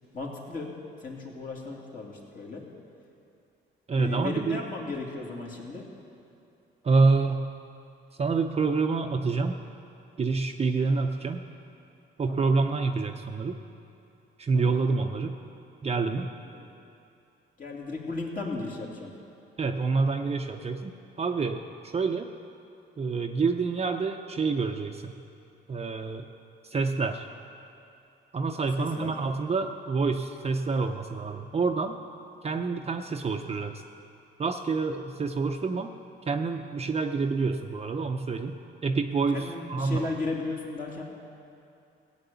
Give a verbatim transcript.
Mantıklı. Seni çok uğraştan kurtarmıştık öyle. Evet ama benim ne yapmam gerekiyor o zaman şimdi? Ee, sana bir programa atacağım. Giriş bilgilerini atacağım. O programdan yapacaksın onları. Şimdi yolladım onları. Geldi mi? Geldi. Direkt bu linkten mi giriş yapacağım? Evet, onlardan giriş yapacaksın. Abi şöyle, e, girdiğin yerde şeyi göreceksin. E, sesler. Ana sayfanın sesler. Hemen altında voice, sesler olması lazım. Oradan kendin bir tane ses oluşturacaksın. Rastgele ses oluşturma. Kendin bir şeyler girebiliyorsun bu arada, onu söyleyeyim. Epic Voice. Kendin bir şeyler girebiliyorsun derken?